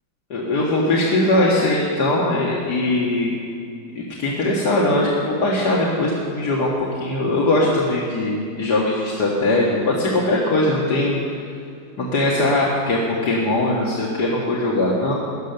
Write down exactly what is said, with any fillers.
Eu, eu vou pesquisar isso aí então, e, e fiquei interessado. Eu acho que eu vou baixar depois pra me jogar um pouquinho. Eu gosto também de, de jogos de estratégia. Pode ser qualquer coisa, não tem, não tem essa, ah, porque é Pokémon, eu não sei o que, eu não vou jogar. Não.